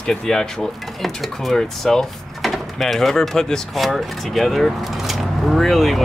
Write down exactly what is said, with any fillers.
Get the actual intercooler itself. Man, whoever put this car together really was